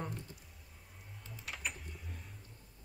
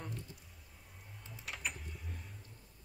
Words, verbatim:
(no speech)